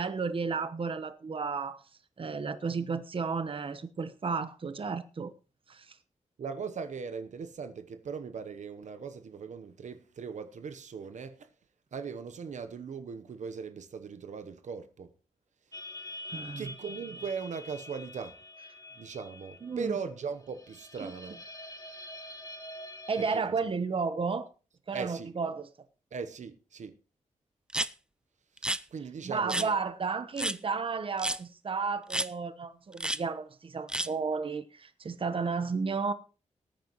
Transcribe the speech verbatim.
rielabora la tua, eh, la tua situazione su quel fatto, certo. La cosa che era interessante è che però mi pare che una cosa tipo, fai conto, tre, tre o quattro persone avevano sognato il luogo in cui poi sarebbe stato ritrovato il corpo, che comunque è una casualità, diciamo, Mm. però già un po' più strana. Ed era Ecco. quello il luogo? Perché ora Eh non sì, ricordo sta. eh sì, sì. Quindi Ma diciamo che guarda, anche in Italia c'è stato, non so come si chiamano questi samponi, c'è stata una signora